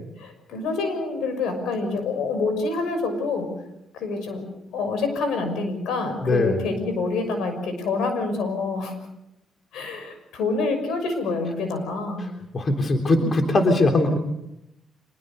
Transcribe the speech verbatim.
그 선생님들도 약간 이제 '어 뭐지?' 하면서도 그게 좀 어색하면 안 되니까 그 네. 돼지 머리에다가 이렇게 절하면서 돈을 끼워 주신 거예요, 입에다가. 어 무슨 굿 굿하듯이 한